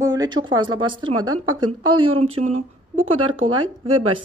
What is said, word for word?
Böyle çok fazla bastırmadan bakın alıyorum tümünü. Bu kadar kolay ve basit.